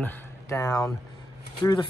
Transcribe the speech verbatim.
down through the